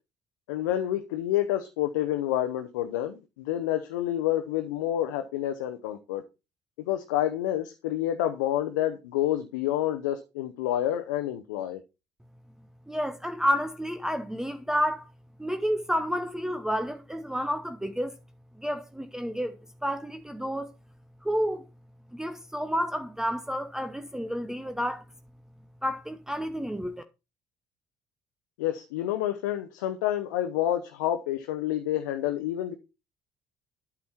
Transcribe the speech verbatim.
And when we create a supportive environment for them, they naturally work with more happiness and comfort. Because kindness create a bond that goes beyond just employer and employee. Yes, and honestly, I believe that making someone feel valued is one of the biggest gifts we can give, especially to those who give so much of themselves every single day without expecting anything in return. Yes, you know, my friend, sometimes I watch how patiently they handle even